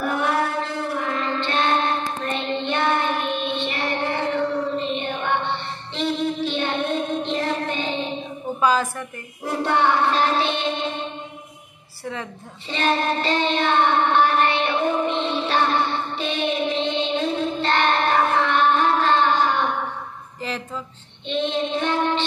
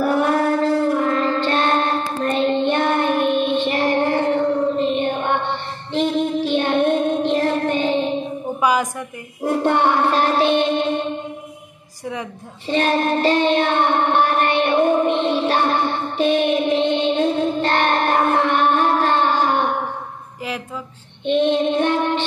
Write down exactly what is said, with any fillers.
उपासते उपासते श्रद्धा श्रद्धया परयोपिता ते मे वित्ततमाः एत्वक्ष एत्वक्ष